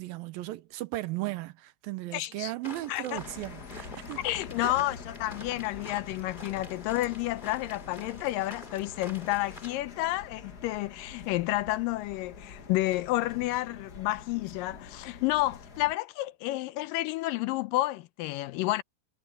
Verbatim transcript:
digamos, yo soy súper nueva, tendrías que darme una introducción. No, yo también, olvídate, imagínate, todo el día atrás de la paleta y ahora estoy sentada quieta, este, eh, tratando de, de hornear vajilla. No, la verdad que es, es re lindo el grupo, este, y bueno,